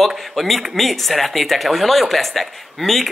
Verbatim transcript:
vagy mik, mi szeretnétek le, hogyha nagyok lesztek, mik